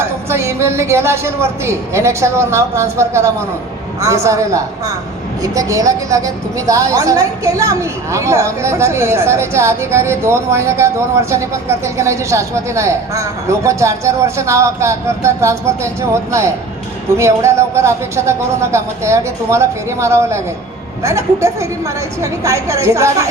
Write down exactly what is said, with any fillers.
तुमचा ईमेलने गेला असेल वरती एनएक्सेल वर नाव ट्रान्सफर करा म्हणून एसआरएला. इथे गेला की लगेच तुम्ही दहा ऑनलाईन केलं आम्ही. ऑनलाईन झाली. एसआरएचे अधिकारी दोन महिने का दोन वर्षांनी पण करतील की नाही शाश्वती नाही. लोक चार चार वर्ष नाव करतात ट्रान्सफर त्यांचे होत नाही. तुम्ही एवढ्या लवकर अपेक्षा तर करू नका. मग त्यासाठी तुम्हाला फेरी मारावं लागेल. नाही ना कुठे फेरी मारायची आणि काय करायचं.